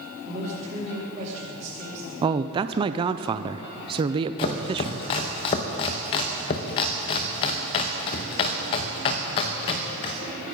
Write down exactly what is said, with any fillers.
Oh, that's my godfather, Sir Leopold Fisher.